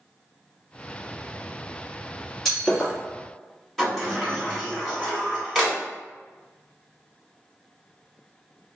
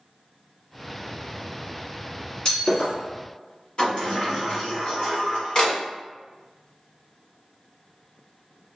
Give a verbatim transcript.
(no speech)